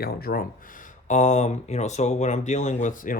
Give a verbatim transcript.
gallon drum. Um, you know, so when I'm dealing with, you know,